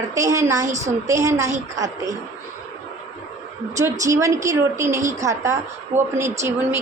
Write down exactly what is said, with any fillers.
पढ़ते हैं, ना ही सुनते हैं, ना ही खाते हैं। जो जीवन की रोटी नहीं खाता वो अपने जीवन में